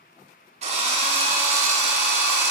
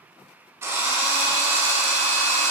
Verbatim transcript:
(no speech)